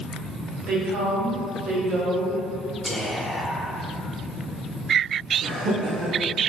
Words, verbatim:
They come, they go. Dare.